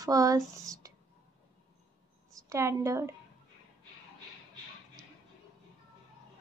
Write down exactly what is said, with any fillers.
first standard.